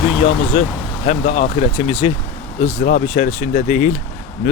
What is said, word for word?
dünyamızı hem de ahiretimizi ızdırap içerisinde değil,